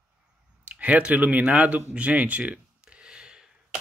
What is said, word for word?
Retroiluminado, gente,